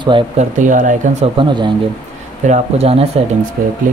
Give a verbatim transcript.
Swipe करते ही और icons open हो जाएंगे। फिर आपको जाना है सेटिंग्स पे, क्लिक